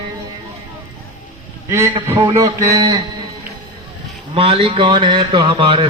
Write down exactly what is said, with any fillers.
इन फूलों के मालिक कौन है? तो हमारे